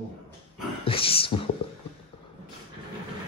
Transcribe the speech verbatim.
Smaller.